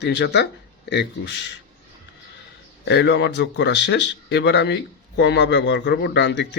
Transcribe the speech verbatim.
তিন সাতা একুশ। এই হলো আমার যোগ করা শেষ। এবার আমি কমা ব্যবহার করব ডান দিক থেকে।